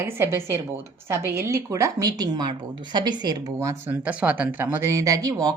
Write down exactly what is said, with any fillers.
ಸಭೆ ಸೇರಬಹುದು, ಸಭೆ ಎಲ್ಲಿ ಕೂಡ ಮೀಟಿಂಗ್ ಮಾಡಬಹುದು, ಸಭೆ ಸೇರಬಹುದು ಅಂತ ಸ್ವಾತಂತ್ರ್ಯ. ಮೊದಲನೇದಾಗಿ ವಾಕ್